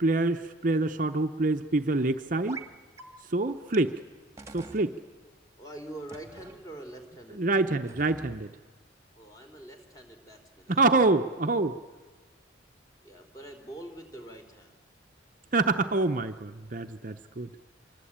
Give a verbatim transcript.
player play the shot who plays prefer leg side. So flick. So flick. Are you a right-handed or a left-handed? Right-handed. Right-handed. Well, I'm a left-handed batsman. Oh, oh. Yeah, but I bowl with the right hand. Oh my God, that's that's good.